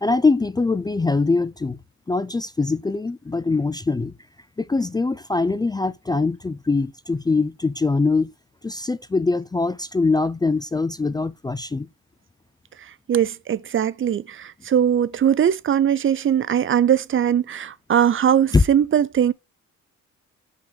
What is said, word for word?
And I think people would be healthier too, not just physically, but emotionally, because they would finally have time to breathe, to heal, to journal, to sit with their thoughts, to love themselves without rushing. Yes, exactly. So, through this conversation, I understand uh, how simple things